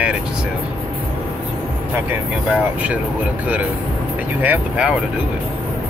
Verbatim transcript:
Mad at yourself. Talking about shoulda, woulda, coulda. And you have the power to do it.